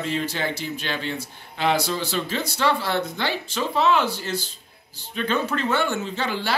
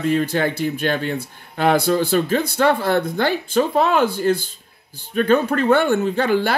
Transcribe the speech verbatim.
W Tag Team Champions. Uh, so, so good stuff. Uh, the night so far is, is, is going pretty well, and we've got a lot